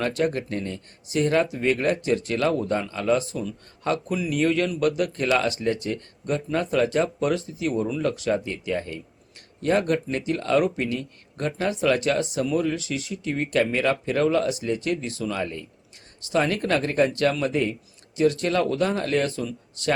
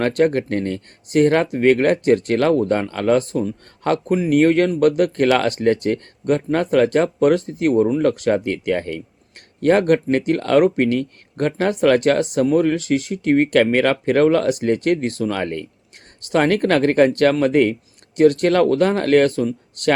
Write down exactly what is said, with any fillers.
च्या घटनेने शहरात वेगळ्या चर्चेला उधाण आलं असून हा खून नियोजनबद्ध केला असल्याचे घटनास्थळाच्या परिस्थितीवरून लक्षात येते आहे। या घटनेतील आरोपींनी घटनास्थळाच्या समोरील सीसीटीव्ही कॅमेरा फिरवला असल्याचे दिसून आले। स्थानिक नागरिकांच्या मध्ये चर्चेला उधाण आले असून